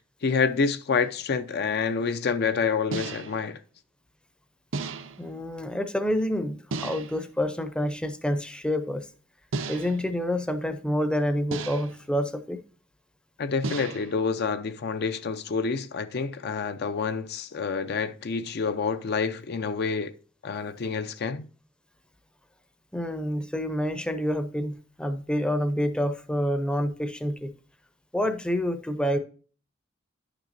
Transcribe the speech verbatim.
He had this quiet strength and wisdom that I always admired. Mm, it's amazing how those personal connections can shape us, isn't it? You know, sometimes more than any book of philosophy. Uh, definitely, those are the foundational stories. I think uh, the ones uh, that teach you about life in a way uh, nothing else can. Hmm. So you mentioned you have been a bit on a bit of uh, non-fiction kick. What drew you to buy?